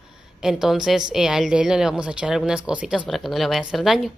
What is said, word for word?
Entonces eh, al de él no le vamos a echar algunas cositas para que no le vaya a hacer daño.